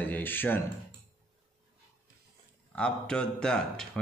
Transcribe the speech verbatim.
After that,